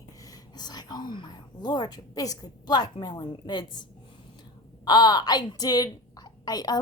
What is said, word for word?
It's like, oh my lord, you're basically blackmailing. It's, uh, I did, I, I